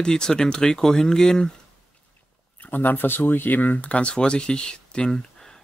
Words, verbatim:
die zu dem Drehko hingehen. Und dann versuche ich eben ganz vorsichtig den